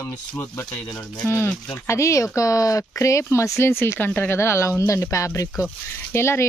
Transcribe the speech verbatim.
Smooth బట్ట ఇది అది ఒక క్రేప్ మస్లిన్ సిల్క్ అంటారు కదా, అలా ఉందండి ఫ్యాబ్రిక్. ఎలా